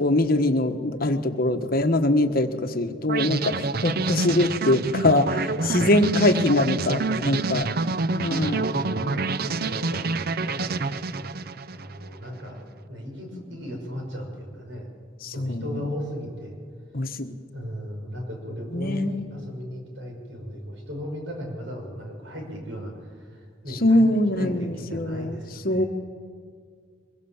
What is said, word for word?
こう緑のあるところとか山が見えたりとかすると、なんかほっとするっていうか、自然回帰なのか、なんか。人が多すぎて、多すぎて、うん、なんかこう旅行に遊びに行きたいっていうので、こう人混みの中にわざわざなんか入っていくような、ね、そうなんですよ。そう。